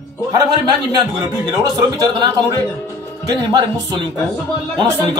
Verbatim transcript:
har bari ma ni mi andu na du hela wala soro mi tarda na kanure gani mare musoni ko ona soni